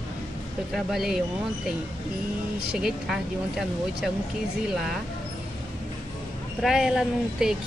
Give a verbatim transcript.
Eu trabalhei ontem e cheguei tarde ontem à noite, eu não quis ir lá. Para ela não ter